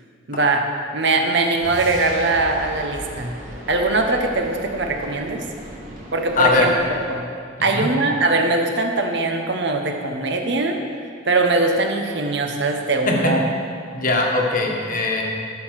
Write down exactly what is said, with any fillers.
Va, me, me animo a agregarla a la lista. ¿Alguna otra que te guste que me recomiendes? Porque, por A ejemplo, ver. hay una, a ver, me gustan también como de comedia, pero me gustan ingeniosas de humor. Ya, ok. eh,